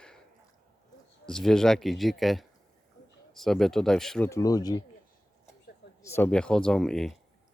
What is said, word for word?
zwierzaki dzikie sobie tutaj wśród ludzi sobie chodzą i